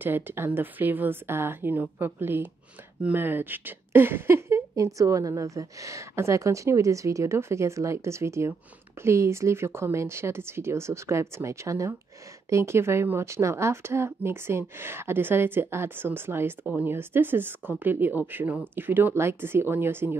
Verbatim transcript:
connected and the flavors are, you know, properly merged into one another. As I continue with this video, don't forget to like this video. Please leave your comment, share this video, subscribe to my channel. Thank you very much. Now, after mixing, I decided to add some sliced onions. This is completely optional. If you don't like to see onions in your